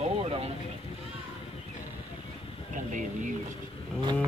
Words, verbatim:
Board on me. Can be used. Mm.